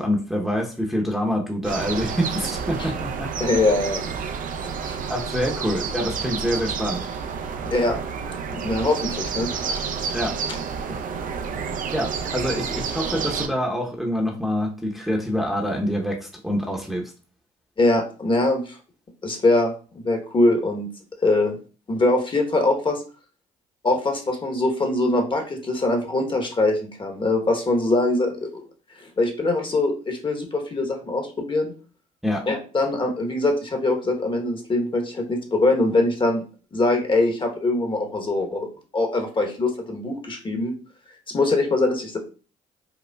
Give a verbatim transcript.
Und wer weiß, wie viel Drama du da erlebst. Ja, ja. Ach, sehr cool. Ja, das klingt sehr, sehr spannend. Ja, na, hoffentlich, ne? Ja. Ja, also ich, ich hoffe, dass du da auch irgendwann nochmal die kreative Ader in dir wächst und auslebst. Ja, naja, es wäre wär cool und äh, wäre auf jeden Fall auch was, auch was, was man so von so einer Bucketlist dann einfach runterstreichen kann. Ne? Was man so sagen soll. Weil ich bin einfach so, ich will super viele Sachen ausprobieren. Ja. Und dann, wie gesagt, ich habe ja auch gesagt, am Ende des Lebens möchte ich halt nichts bereuen. Und wenn ich dann sage, ey, ich habe irgendwann mal auch mal so, auch einfach weil ich Lust hatte, ein Buch geschrieben. Es muss ja nicht mal sein, dass ich